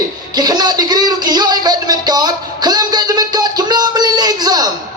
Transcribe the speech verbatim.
Ki kena degree ru ki yo ikat mit kat, kelam kat mit kat, kemla beli exam.